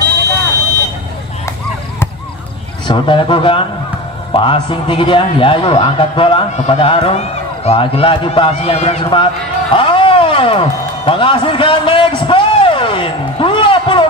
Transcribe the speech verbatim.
Sudah lakukan passing tinggi dia. Yayu angkat bola kepada Arum. Lagi-lagi passing yang berhasil. Oh, menghasilkan max point dua puluh